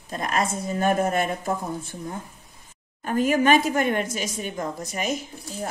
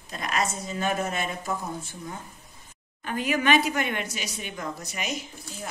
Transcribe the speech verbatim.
तर आज चाहिँ नडराएर पकाउँछु म। अब यो माथिपट्टिबाट चाहिँ यसरी भएको छ है। यो